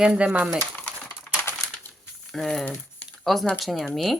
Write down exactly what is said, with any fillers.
Legendę mamy yy, oznaczeniami.